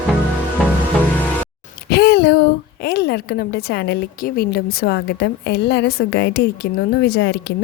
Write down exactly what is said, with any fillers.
Hello, എല്ലാവർക്കും നമ്മുടെ ചാനലിലേക്ക് വീണ്ടും സ്വാഗതം. എല്ലാവരും സുഖമായിട്ടിരിക്കുന്നു എന്ന് വിചാരിക്കുന്നു.